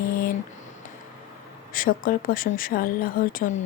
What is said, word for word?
সকল প্রশংসা আল্লাহর জন্য।